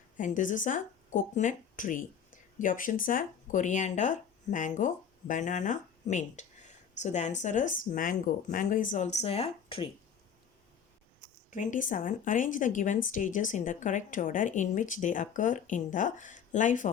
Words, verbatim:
and this is a coconut tree. The options are coriander, mango, banana, mint. So the answer is mango. Mango is also a tree. twenty-seven. Arrange the given stages in the correct order in which they occur in the life of